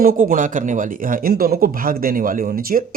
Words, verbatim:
दोनों को गुणा करने वाली, हाँ इन दोनों को भाग देने वाली होनी चाहिए।